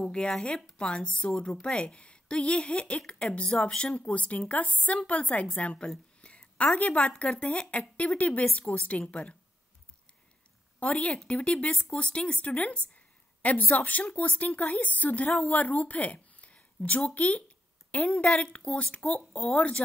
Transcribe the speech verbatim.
हो गया है पाँच सौ रुपए। तो ये है एक एब्जॉर्प्शन कॉस्टिंग का सिंपल सा एग्जाम्पल। आगे बात करते हैं एक्टिविटी बेस्ड कॉस्टिंग पर। और ये activity based costing students absorption costing का ही सुधरा हुआ रूप है, जो कि इनडायरेक्ट कॉस्ट को और